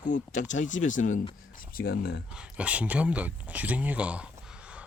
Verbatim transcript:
그 짝 자기 집에서는 쉽지가 않네. 야 신기합니다. 지렁이가